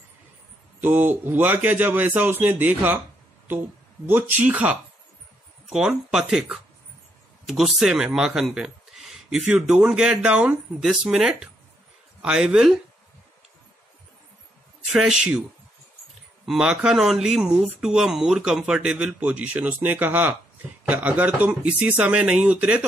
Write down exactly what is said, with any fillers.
तो हुआ क्या, जब ऐसा उसने देखा तो वो चीखा। कौन? पथिक, गुस्से में माखन पे। If you don't get down this minute I will thresh you. Makhan only move to a more comfortable position. उसने कहा कि अगर तुम इसी समय नहीं उतरे तो